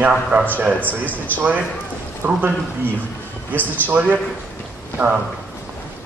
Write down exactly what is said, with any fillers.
мягко общается, если человек трудолюбив, если человек э,